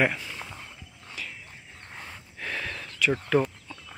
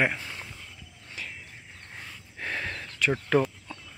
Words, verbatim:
చుట్టూ